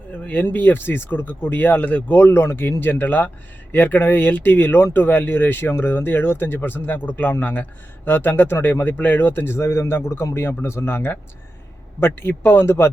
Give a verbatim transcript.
NBFCs கொடுக்கக்கூடிய அல்லது gold லோனுக்கு இன் ஜென்ரலாக ஏற்கனவே எல்டிவி லோன் டு வேல்யூ ரேஷியோங்கிறது வந்து எழுபத்தஞ்சி பர்சன்ட் தான் கொடுக்கலாம்னாங்க. அதாவது தங்கத்தினுடைய மதிப்பில் எழுபத்தஞ்சி சதவீதம் தான் கொடுக்க முடியும் அப்படின்னு சொன்னாங்க. பட் இப்போ வந்து பார்த்து